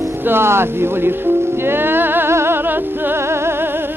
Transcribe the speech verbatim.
ставил лишь сердце